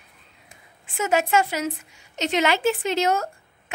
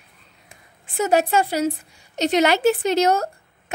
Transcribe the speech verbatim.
So that's all friends. If you like this video,